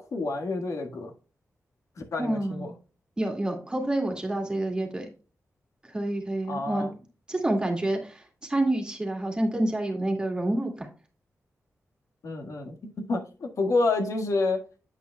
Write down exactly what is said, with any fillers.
酷玩乐队的歌，不知道你们听过？有有 Coldplay 我知道这个乐队，可以可以，哇，哦，这种感觉参与起来好像更加有那个融入感。嗯嗯，不过就是